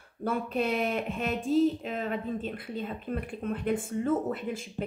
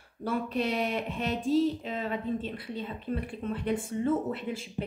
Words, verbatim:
دونك هذه غادي ندير نخليها كما قلت لكم وحده للسلو وحده للشباك.